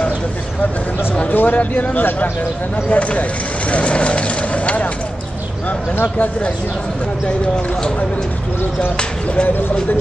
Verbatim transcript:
Dua dia nam datang dari sana kerja. Aram. Sana kerja sih.